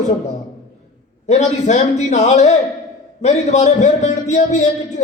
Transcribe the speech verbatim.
ਸਕਦਾ। ਇਹਨਾਂ ਦੀ ਸਹਿਮਤੀ ਨਾਲ ਇਹ ਮੇਰੀ ਦੁਬਾਰੇ ਫਿਰ ਬੇਨਤੀ ਹੈ ਵੀ ਇੱਕ